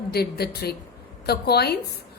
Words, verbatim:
did the trick. The coins